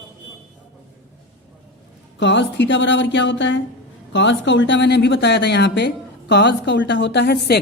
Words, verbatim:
Cos theta बराबर क्या होता है? कॉस का उल्टा मैंने अभी बताया था यहाँ पे, कॉस का उल्टा होता है सेक।